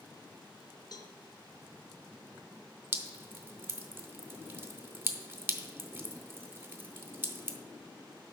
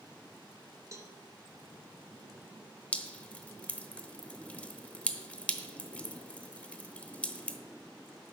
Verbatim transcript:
(no speech)